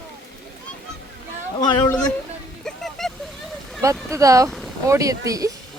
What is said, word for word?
മഴ ഉള്ളത് ബത്ത് ഓടിയെത്തി.